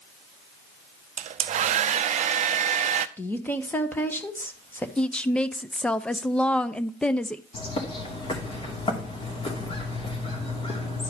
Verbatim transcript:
Do you think so, Patience? So each makes itself as long and thin as it...